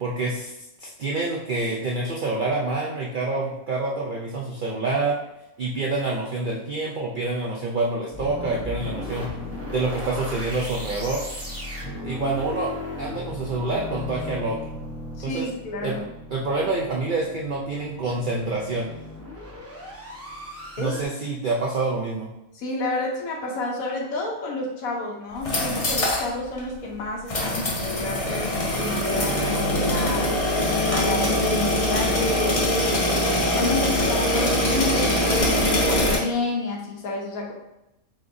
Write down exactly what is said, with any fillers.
porque s- tienen que tener su celular a mano y cada, cada rato revisan su celular y pierden la noción del tiempo o pierden la noción cuando les toca y pierden la noción de lo que está sucediendo a su alrededor. Y cuando uno anda con su celular, contagia al otro. Entonces, Sí, el, claro. el problema de mi familia es que no tienen concentración. No sé Es, si te ha pasado lo mismo. sí, la verdad sí me ha pasado, sobre todo con los chavos, ¿no? Siento que los chavos son los que más están en las redes sociales, en la, en la intensidad de, realmente si la ves, no sé si pueden estar bien y así, ¿sabes? O sea,